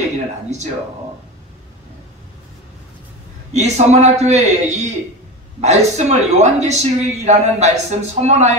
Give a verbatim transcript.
얘기는 아니죠. 이 서머나 교회에 이 말씀을 요한계시록이라는 말씀 서머나의